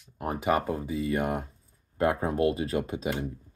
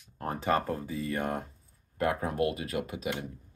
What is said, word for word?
on top of the uh, background voltage. I'll put that in